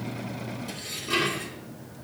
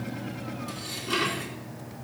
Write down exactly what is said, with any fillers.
(no speech)